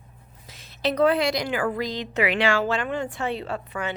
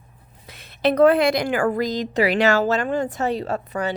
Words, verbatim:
and go ahead and read through. Now, what I'm going to tell you up front